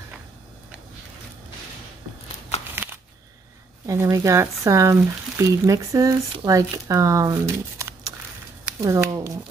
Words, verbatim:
And then we got some bead mixes, like um, little